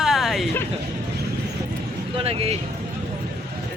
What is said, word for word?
Iko lagi.